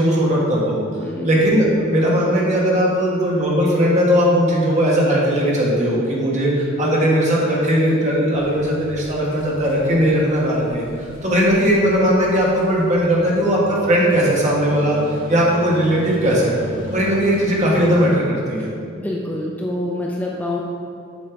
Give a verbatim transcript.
वो sort out कर दो। लेकिन मेरा मानना है कि अगर आप कोई नॉर्मल फ्रेंड है तो आप उन चीज़ों को एज़ अ टाइटल लेके चलते हो कि मुझे अगर ये मेरे साथ रखे अगर मेरे साथ रिश्ता रखना चाहता है रखे, नहीं रखना ना रखे। तो कहीं न कहीं मेरा मानना है कि आपके ऊपर डिपेंड करता है कि वो आपका फ्रेंड कैसा है सामने वाला या आपका कोई रिलेटिव कैसा है। कहीं न कहीं ये चीज़ें काफ़ी ज़्यादा मैटर करती हैं। बिल्कुल, तो मतलब बाउंड